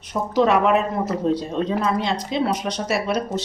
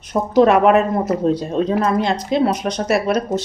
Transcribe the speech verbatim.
শক্ত রাবারের মতো হয়ে যায়। ওই জন্য আমি আজকে মশলার সাথে একবারে কষে